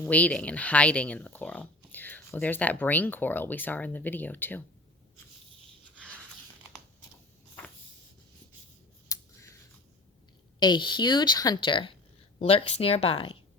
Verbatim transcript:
waiting and hiding in the coral. Well, there's that brain coral we saw in the video too. A huge hunter lurks nearby,